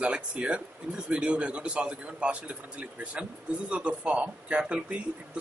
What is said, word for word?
Alex here. In this video, we are going to solve the given partial differential equation. This is of the form capital P into